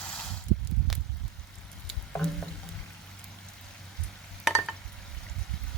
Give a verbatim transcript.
(no speech)